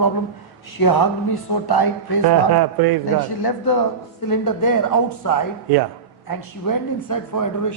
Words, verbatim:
problem. She hugged me so tight, praise God. Praise then God. She left the cylinder there outside. Yeah. And she went inside for adoration.